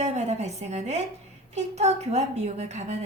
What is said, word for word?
개월마다 발생하는 필터 교환 비용을 감안하는